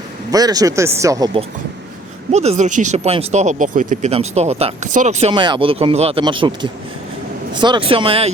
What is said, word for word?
Вирішив йти з цього боку. Буде зручніше потім з того боку йти, підемо з того. Так, сорок сьомий А буду коментувати маршрутки. сорок сьомий А